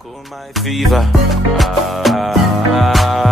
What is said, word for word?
Cool my fever.